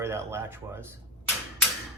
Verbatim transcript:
where that latch was.